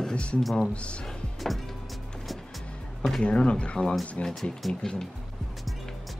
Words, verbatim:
This involves... Okay, I don't know how long this is going to take me because I'm